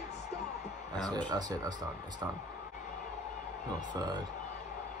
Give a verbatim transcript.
That's Ouch. it, that's it, that's done, it's done. Not third.